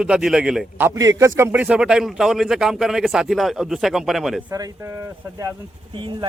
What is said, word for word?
सुद्धा दिलं गेलंय. आपली एकच कंपनी सर्व टाइम ट्रॅव्हल लाईनचं काम करणार की साथीला दुसऱ्या कंपन्यामध्ये? सर इथं सध्या अजून तीन